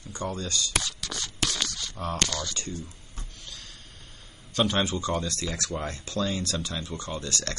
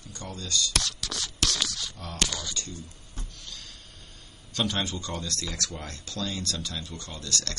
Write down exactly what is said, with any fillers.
and call this uh, R two. Sometimes we'll call this the X Y plane, sometimes we'll call this X